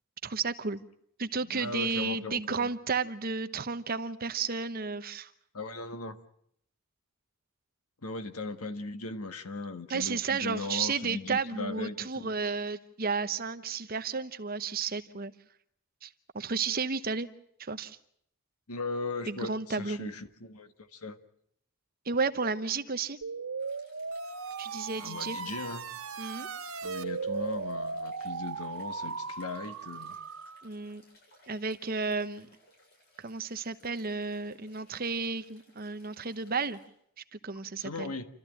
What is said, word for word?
Je trouve ça cool. Plutôt que Ah ouais, clairement, des, des clairement, clairement. grandes tables de trente quarante personnes. euh, pff. Ah ouais, non, non, non. Non, ouais, des tables un peu individuelles, machin. euh, Tu Ouais, c'est ça, discutes genre, tu dedans, sais, c'est des D J qui tables va où avec et autour, tout. euh, il y a cinq six personnes, tu vois, six sept ouais. Entre six et huit allez, tu vois, Ouais, ouais, ouais, des je- ouais, grandes ça, tableaux. je, je suis pour être comme ça. Et ouais, pour la musique aussi, tu disais Ah bah, D J. D J, hein. Mhm. Obligatoire, euh, piste de danse, euh, petite light. euh. Mm. Avec, euh, comment ça s'appelle, euh, une entrée, euh, une entrée de bal, je sais plus comment ça Non, non, s'appelle. oui.